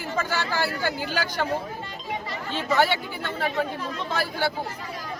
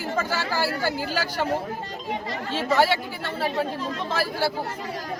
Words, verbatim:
ఇప్పటిదాకా ఇంత నిర్లక్ష్యము ఈ ప్రాజెక్టు కింద ఉన్నటువంటి ముంపు బాధితులకు